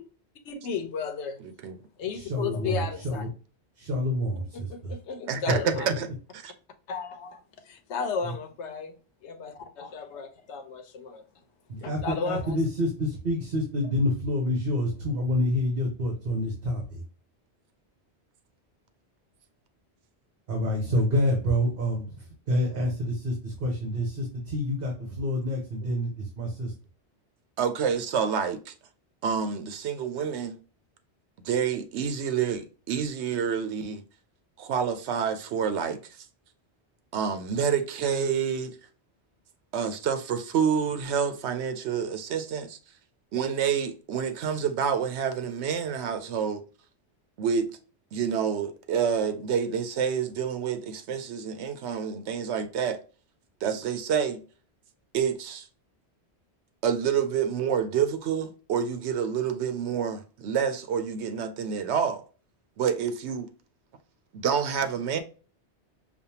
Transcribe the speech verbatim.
me, brother. Okay. And you're supposed to be out of sight. Shalom, sister. Shalom. Shalom, I'm afraid. After, after this sister speaks, sister, then the floor is yours too. I want to hear your thoughts on this topic. All right, so go ahead, bro. Um, go ahead, answer the sister's question. Then Sister T, you got the floor next, and then it's my sister. Okay, so like, um, the single women, they easily, easierly qualify for like, um, Medicaid, uh, stuff for food, health, financial assistance. When they, when it comes about with having a man in the household with, you know, uh, they, they say is dealing with expenses and incomes and things like that. That's they say it's a little bit more difficult, or you get a little bit more less, or you get nothing at all. But if you don't have a man,